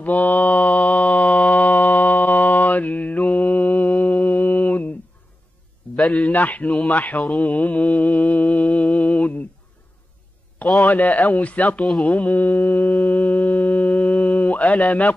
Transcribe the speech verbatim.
ضالون بل نحن محرومون قال أوسطهم ألم